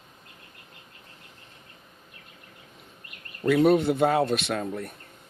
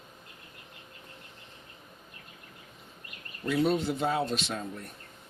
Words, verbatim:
Remove the valve assembly.